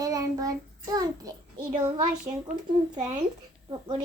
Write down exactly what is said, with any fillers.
And but don't eat over Shanku friends.